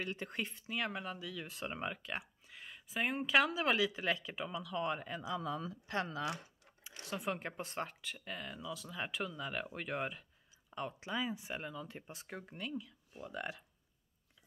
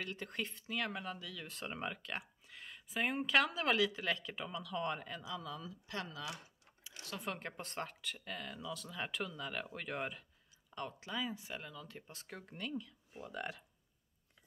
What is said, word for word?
lite skiftningar mellan det ljusa och det mörka. Sen kan det vara lite läckert om man har en annan penna som funkar på svart, eh, någon sån här tunnare och gör outlines eller någon typ av skuggning på där.